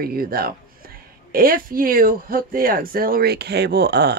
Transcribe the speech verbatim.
you though. If you hook the auxiliary cable up